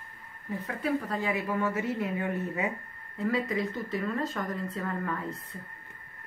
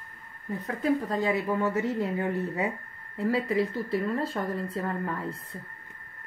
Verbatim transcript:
Nel frattempo tagliare i pomodorini e le olive e mettere il tutto in una ciotola insieme al mais.